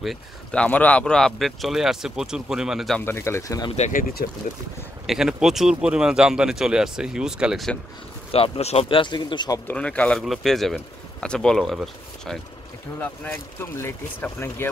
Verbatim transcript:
তো আমারও আবারও আপডেট চলে আসছে, প্রচুর পরিমাণে জামদানি কালেকশন আমি দেখাই দিচ্ছি আপনাদেরকে। এখানে প্রচুর পরিমাণে জামদানি চলে আসছে, হিউজ কালেকশন। তো আপনার শপে আসলে কিন্তু সব ধরনের কালারগুলো পেয়ে যাবেন। আচ্ছা বলো এবার শাহিন। এটা হলো আপনার একদম লেটেস্ট আপনার